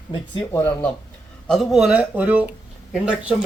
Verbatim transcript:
Mixie ഒരെണ്ണം. അതുപോലെ ഒരു ഇൻഡക്ഷൻ